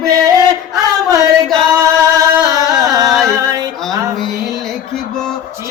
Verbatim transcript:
আমার গায় আমি লিখব